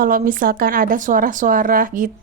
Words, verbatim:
kalau misalkan ada suara-suara gitu